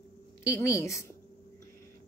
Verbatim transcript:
Eat me's.